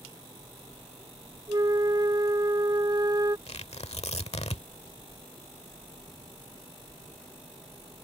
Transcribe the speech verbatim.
(no speech)